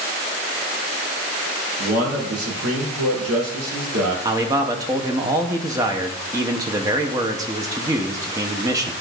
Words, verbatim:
One of the Supreme Court justices died. Ali Baba told him all he desired, even to the very words he was to use to gain admission.